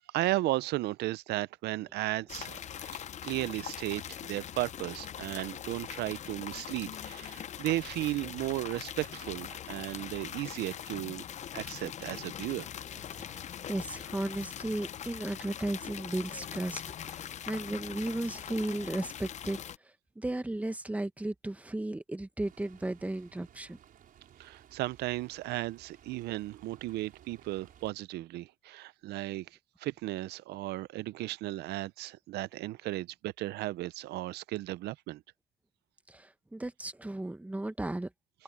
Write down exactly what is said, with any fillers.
I have also noticed that when ads clearly state their purpose and don't try to mislead, they feel more respectful and easier to accept as a viewer. Yes, honesty in advertising builds trust, and when viewers feel respected, they are less likely to feel irritated by the interruption. Sometimes ads even motivate people positively, like fitness or educational ads that encourage better habits or skill development. That's true. Not all,